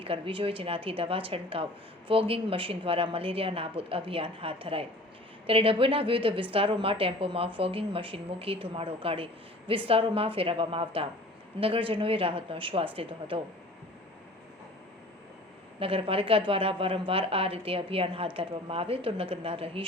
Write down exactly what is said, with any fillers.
કરવી જોઈએ, જેનાથી દવા છંટકાવ ફોગિંગ મશીન દ્વારા મલેરિયા નાબૂદ અભિયાન હાથ ધરાય. ત્યારે ડભોઈના વિવિધ વિસ્તારોમાં ટેમ્પોમાં ફોગિંગ મશીન મૂકી ધુમાડો કાઢી વિસ્તારોમાં ફેરવવામાં આવતા નગરજનોએ રાહતનો શ્વાસ લીધો હતો. નગરપાલિકા દ્વારા વારંવાર આ રીતે અભિયાન હાથ ધરવામાં આવે તો નગરના રહીશ